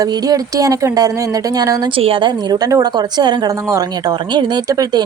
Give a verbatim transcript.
Video edit ചെയ്യാനൊക്കെ ഉണ്ടായിരുന്നു. എന്നിട്ട് ഞാനൊന്നും ചെയ്യാതെ നീരൂട്ടൻ്റെ കൂടെ കുറച്ച് നേരം കിടന്നങ്ങ് ഉറങ്ങി കേട്ടോ. ഉറങ്ങി എഴുന്നേറ്റപ്പോഴത്തേനും